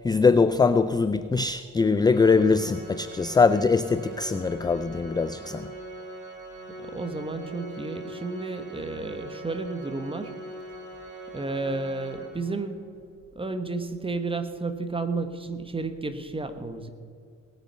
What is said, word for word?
yüzde doksan dokuzu bitmiş gibi bile görebilirsin açıkçası. Sadece estetik kısımları kaldı diyeyim birazcık sana. O zaman çok iyi. Şimdi şöyle bir durum var. Bizim önce siteye biraz trafik almak için içerik girişi yapmamız